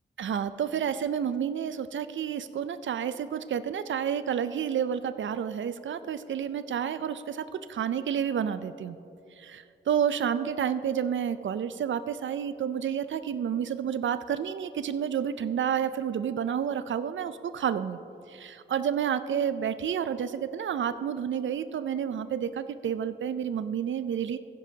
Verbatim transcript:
हाँ, तो फिर ऐसे में मम्मी ने सोचा कि इसको ना चाय से कुछ कहते हैं ना, चाय एक अलग ही लेवल का प्यार हो है इसका, तो इसके लिए मैं चाय और उसके साथ कुछ खाने के लिए भी बना देती हूँ। तो शाम के टाइम पे जब मैं कॉलेज से वापस आई तो मुझे ये था कि मम्मी से तो मुझे बात करनी ही नहीं है, किचन में जो भी ठंडा या फिर जो भी बना हुआ रखा हुआ मैं उसको खा लूँगी। और जब मैं आके बैठी और जैसे कहते हैं ना हाथ मुँह धोने गई तो मैंने वहाँ पे देखा कि टेबल पे मेरी मम्मी ने मेरे लिए